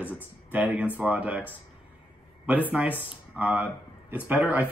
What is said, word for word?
It's dead against a lot of decks, but it's nice. Uh, it's better. I